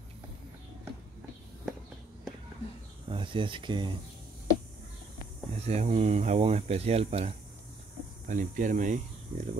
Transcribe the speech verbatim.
Así es que ese es un jabón especial para, para limpiarme ahí.